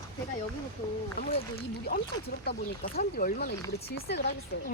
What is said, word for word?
제가 여기서 또 아무래도 이 물이 엄청 들었다 보니까 사람들이 얼마나 이 물에 질색을 하겠어요.